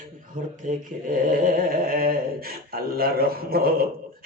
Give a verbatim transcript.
ঘর থেকে আল্লাহ রহমত